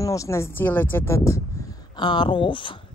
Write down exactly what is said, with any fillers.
Нужно сделать этот а, ров.